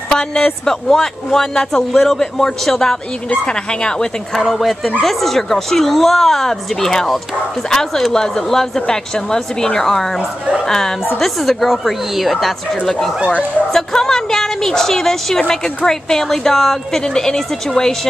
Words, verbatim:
funness, but want one that's a little bit more chilled out that you can just kind of hang out with and cuddle with, then this is your girl. She loves to be held. Just absolutely loves it. Loves affection. Loves to be in your arms. Um, so this is a girl for you if that's what you're looking for. So come on down and meet Shiva. She would make a great family dog, fit into any situation.